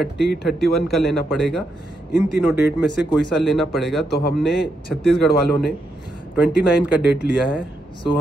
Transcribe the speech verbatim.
Thirty thirty one का लेना पड़ेगा। इन तीनों डेट में से कोई सा लेना पड़ेगा। तो हमने छत्तीसगढ़ वालों ने ट्वेंटी नाइन का डेट लिया है। सो